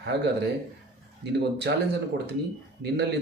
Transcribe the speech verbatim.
ಹಾಗಾದರೆ ನಿನಗೊಂದು ಚಾಲೆಂಜನ್ನು ಕೊಡ್ತೀನಿ. ನಿನ್ನಲ್ಲಿ